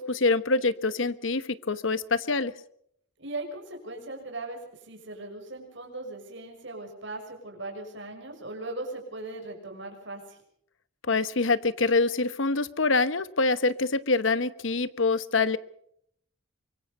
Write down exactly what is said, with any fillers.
pusieron proyectos científicos o espaciales. ¿Y hay consecuencias graves si se reducen fondos de ciencia o espacio por varios años o luego se puede retomar fácil? Pues fíjate que reducir fondos por años puede hacer que se pierdan equipos, talentos